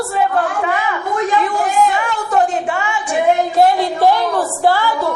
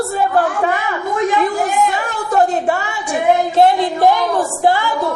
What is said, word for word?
levantar e usar a autoridade que Ele tem nos dado